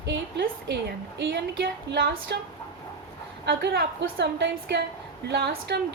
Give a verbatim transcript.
A plus A N, A N क्या है? Last term. अगर आपको समटाइम्स क्या है, लास्ट टर्म